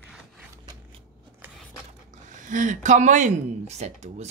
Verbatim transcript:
Come in, said the wizard.